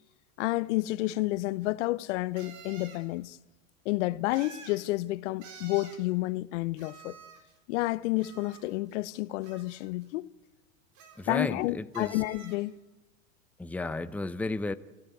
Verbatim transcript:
and institution listen without surrendering independence. In that balance, justice become both human and lawful. Yeah, I think it's one of the interesting conversation with you. Thank Right, you. it Have a was, nice day. yeah, it was very well